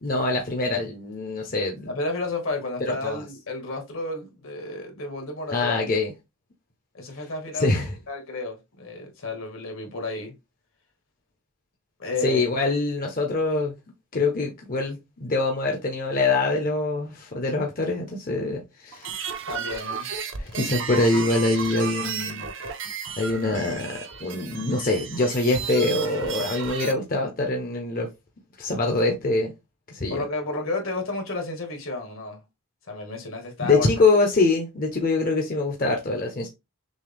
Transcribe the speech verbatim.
No, la primera, no sé. La primera filosofal, cuando Pero está el, todas. el rostro de, de Voldemort Ah, atrás. ok. Esa fue esta Sí. final, final, creo. Eh, o sea, lo, le vi por ahí. Sí, Eh, igual nosotros creo que igual debemos haber tenido la edad de los, de los actores, entonces también. quizás por ahí igual hay, hay, un- hay una, un- no sé, yo soy este o a mí me hubiera gustado estar en, en los zapatos de este, qué sé Por lo yo. que, por lo que veo, te gusta mucho la ciencia ficción, ¿no? O sea, me mencionaste Star De Wars. chico sí, de chico yo creo que sí me gusta harto la ciencia